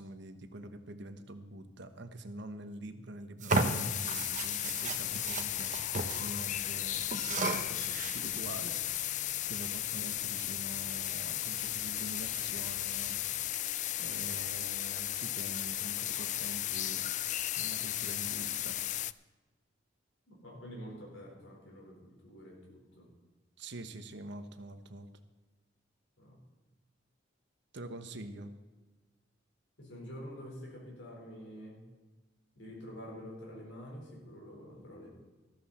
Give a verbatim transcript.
di, di quello che poi è diventato Buddha, anche se non nel libro, nel libro spirituale, che lo porta molto vicino al concetto di illuminazione, eh, altri temi comunque scortenti nella cultura induista. Ma quindi molto aperto anche alle nuove culture e tutto. Sì, sì, sì, molto, molto, molto. Te lo consiglio. E se un giorno dovesse capitarmi di ritrovarmelo tra le mani, sicuro lo avrò letto.